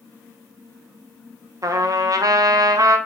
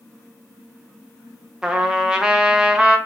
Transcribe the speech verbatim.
(no speech)